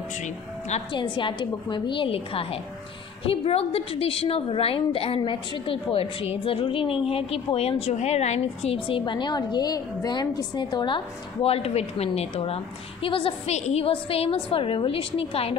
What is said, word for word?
आपके N C E R T book में भी ये लिखा है। He broke the tradition of rhymed and metrical poetry. ज़रूरी नहीं है कि पोएम जो है राइम थीम से ही बने, और ये वहम किसने तोड़ा? वॉल्ट विटमैन ने तोड़ा। He was a fa- he was famous for revolutionary kind